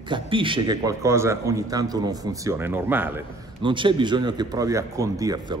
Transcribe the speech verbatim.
capisce che qualcosa ogni tanto non funziona, è normale, non c'è bisogno che provi a condirtelo.